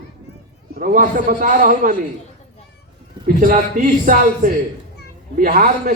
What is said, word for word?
रउआ से बता रहा मानी पिछला तीस साल से बिहार में